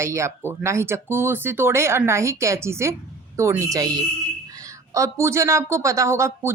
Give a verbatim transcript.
चाहिए आपको, ना ही चाकू से तोड़े और ना ही कैंची से तोड़नी चाहिए। और पूजन आपको पता होगा,